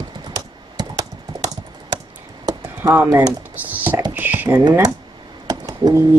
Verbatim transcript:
comment section, please